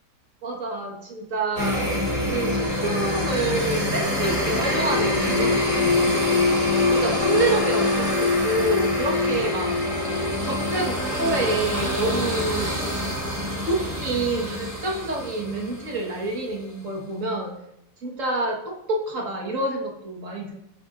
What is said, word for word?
맞아. 진짜 그 소품을 센스 있게 활용하는 게 진짜 천재적이라고 생각했고 그렇게 막 적재적소에 너무 웃긴 결정적인 멘트를 날리는 걸 보면 '진짜 똑똑하다.' 이런 생각도 많이 들어요.